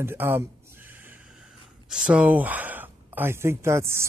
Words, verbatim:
And um, so I think that's